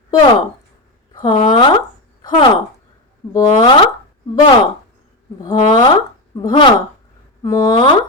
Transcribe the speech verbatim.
প ফ ফ ব ব ভ ভ ম